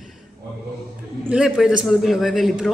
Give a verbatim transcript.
Lepo je da smo dobili ovaj veli